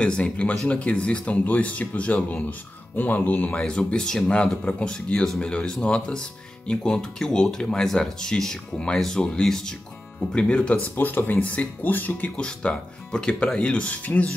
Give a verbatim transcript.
Exemplo, imagina que existam dois tipos de alunos. Um aluno mais obstinado para conseguir as melhores notas, enquanto que o outro é mais artístico, mais holístico. O primeiro está disposto a vencer custe o que custar, porque para ele os fins